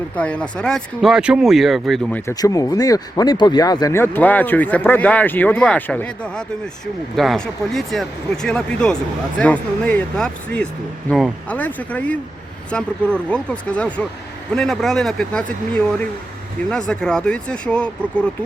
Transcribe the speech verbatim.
Звертає на Сарацьку. Ну а чому, як ви думаєте? Чому? Вони, вони пов'язані, відплачуються, ну, продажні, от ваша. Ми догадуємось чому. Да. Тому що поліція вручила підозру, а це ну. основний етап слідства. Ну. Але в Шахраїв сам прокурор Волков сказав, що вони набрали на п'ятнадцять мільйонів і в нас закрадується, що прокуратура